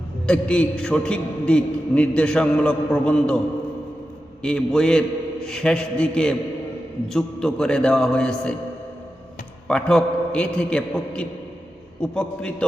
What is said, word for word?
একটি সঠিক দিক নির্দেশামূলক প্রবন্ধ এই বইয়ের শেষ দিকে যুক্ত করে দেওয়া হয়েছে। পাঠক এ থেকে উপকৃত